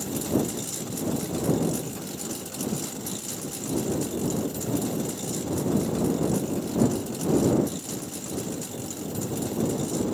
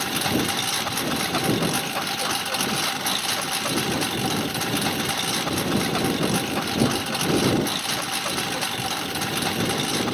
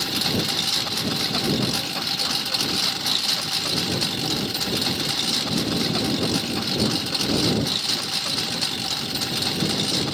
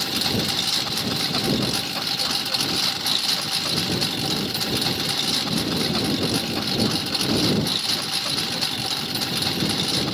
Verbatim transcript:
(no speech)